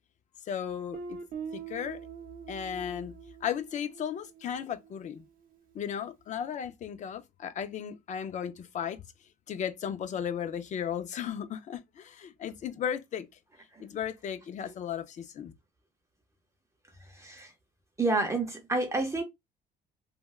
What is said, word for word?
so it's thicker, and I would say it's almost kind of a curry. You know, now that I think of, I I think I am going to fight to get some pozole verde here also. it's it's very thick. It's very thick. It has a lot of season. Yeah, and I I think